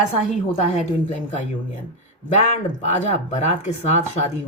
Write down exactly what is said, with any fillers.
ऐसा ही होता है ट्विन फ्लेम का यूनियन। बैंड बाजा बारात के साथ शादी